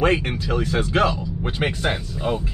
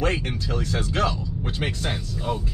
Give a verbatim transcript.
wait until he says go, which makes sense. Okay.